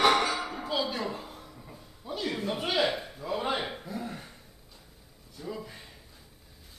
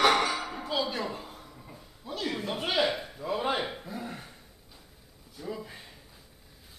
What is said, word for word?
I podniósł. No nic, dobrze jest. Dobra jest. Super.